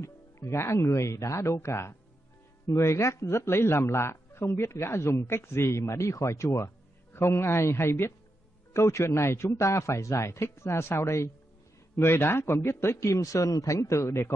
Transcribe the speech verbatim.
gã người đá đâu cả. Người gác rất lấy làm lạ, không biết gã dùng cách gì mà đi khỏi chùa, không ai hay biết. Câu chuyện này chúng ta phải giải thích ra sao đây? Người đá còn biết tới Kim Sơn Thánh Tự để cầu